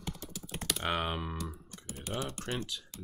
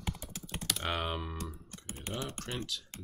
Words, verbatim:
Um, go to print